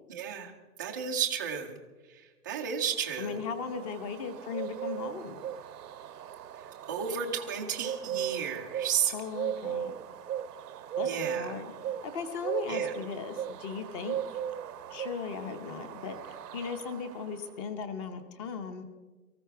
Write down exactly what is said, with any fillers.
Yeah, that is true. That is I mean, true. how long have they waited for him to come home? Over twenty years. Holy crap. That's a Yeah. lot. Okay, so let me ask Yeah. you this. Do you think surely I hope not, but, you know, some people who spend that amount of time